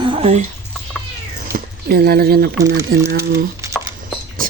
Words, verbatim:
ay yan, lalagyan na po natin ng